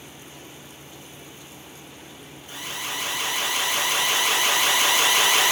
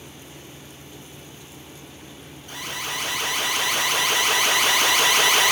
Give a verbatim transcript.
(no speech)